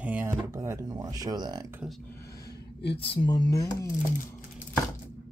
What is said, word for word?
hand, but I didn't want to show that because it's my name.